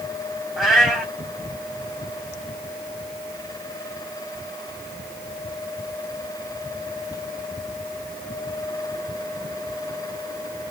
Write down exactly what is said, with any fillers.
(no speech)